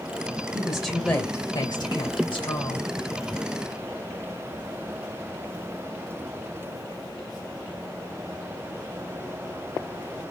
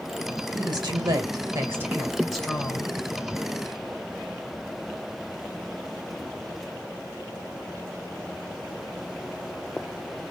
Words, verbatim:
It was too late, thanks to Captain Strong.